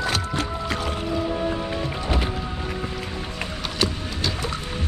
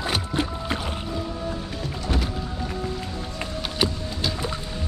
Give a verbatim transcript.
(no speech)